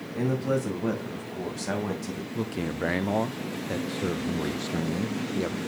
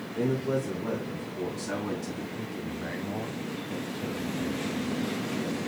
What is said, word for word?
In the pleasant weather, of course, I went to the Cook Inn. Barrymore? That's her voice. Yep.